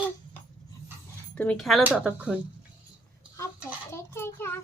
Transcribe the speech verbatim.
তুমি খেলো ততক্ষণ।